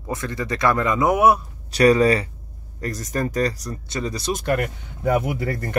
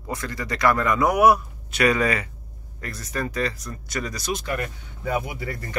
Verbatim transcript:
oferite de camera nouă. Cele existente sunt cele de sus, care le-a avut direct din